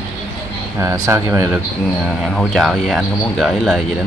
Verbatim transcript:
À, sau khi mà được nhận hỗ trợ vậy anh có muốn gửi lời gì đến